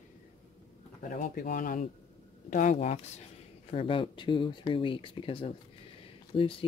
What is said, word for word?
But I won't be going on dog walks for about two, three weeks because of Lucy.